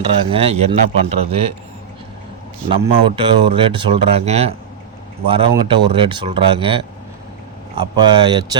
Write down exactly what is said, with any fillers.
பண்ணுறாங்க, என்ன பண்ணுறது? நம்மகிட்ட ஒரு ரேட்டு சொல்கிறாங்க, வரவங்கிட்ட ஒரு ரேட்டு சொல்கிறாங்க. அப்போ எச்ச